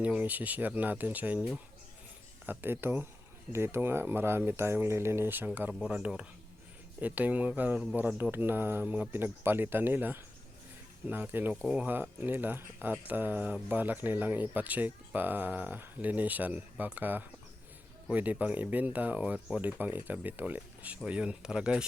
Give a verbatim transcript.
yung isi-share natin sa inyo. At ito, dito nga marami tayong lilinisyang karburador. Ito yung mga karburador na mga pinagpalitan nila, na kinukuha nila at uh, balak nilang ipacheck pa uh, linisyan. Baka pwede pang ibenta o pwede pang ikabit ulit. So yun, tara guys.